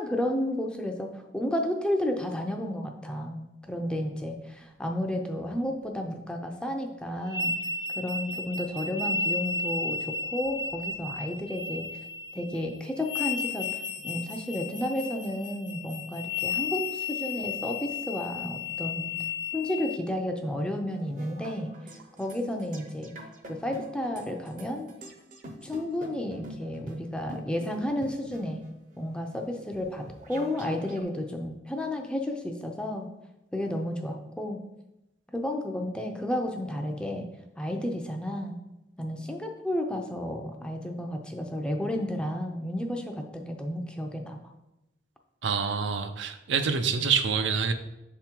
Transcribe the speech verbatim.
그런 곳을 해서 온갖 호텔들을 다 다녀본 것 같아. 그런데 이제 아무래도 한국보다 물가가 싸니까 그런 조금 더 저렴한 비용도 좋고 거기서 아이들에게 되게 쾌적한 시설. 음, 사실 베트남에서는 뭔가 이렇게 한국 수준의 서비스와 어떤 품질을 기대하기가 좀 어려운 면이 있는데 거기서는 이제 그 파이브스타를 가면 충분히 이렇게 우리가 예상하는 수준의 뭔가 서비스를 받고 아이들에게도 좀 편안하게 해줄 수 있어서 그게 너무 좋았고 그건 그건데 그거하고 좀 다르게 아이들이잖아. 나는 싱가포르 가서 아이들과 같이 가서 레고랜드랑 유니버셜 갔던 게 너무 기억에 남아. 아, 애들은 진짜 좋아하긴 하겠,